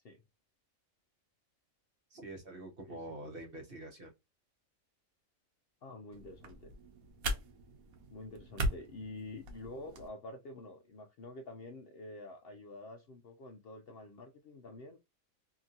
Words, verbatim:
Sí. Sí, es algo como de investigación. Ah, muy interesante. Muy interesante. Y luego, aparte, bueno, imagino que también eh, ayudarás un poco en todo el tema del marketing también.